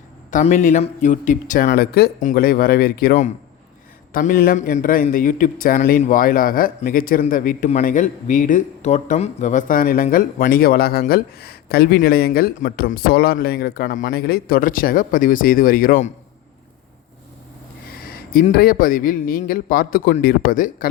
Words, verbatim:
தமிழ் நிலம் யூடியூப் சேனலுக்கு உங்களை வரவேற்கிறோம். தமிழ் நிலம் என்ற இந்த யூடியூப் சேனலின் வாயிலாக மிகச்சிறந்த வீட்டு மனைகள், வீடு, தோட்டம், விவசாய நிலங்கள், வணிக வளாகங்கள், கல்வி நிலையங்கள் மற்றும் சோலார் நிலையங்களுக்கான மனைகளை தொடர்ச்சியாக பதிவு செய்து வருகிறோம். இன்றைய பதிவில் நீங்கள் பார்த்து கொண்டிருப்பது